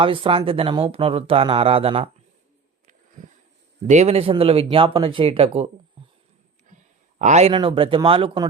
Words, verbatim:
విశ్రాంతి దినము పునరుత్థాన ఆరాధన, దేవుని సందులో విజ్ఞాపన చేయుటకు, ఆయనను బ్రతిమాలుకొనుటకు